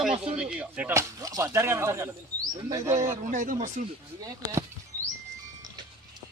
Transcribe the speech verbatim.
రెండు ఐదు మస్తు